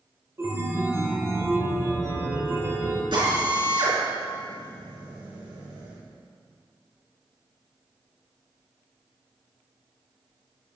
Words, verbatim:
(no speech)